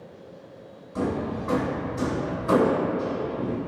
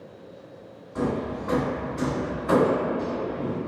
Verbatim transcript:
(no speech)